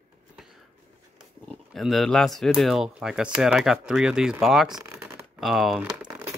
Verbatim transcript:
In the last video, like I said, I got three of these boxed. Um,